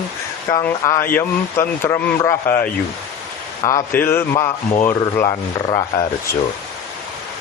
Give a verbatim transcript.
kang ayem tentrem rahayu, adil makmur lan raharja.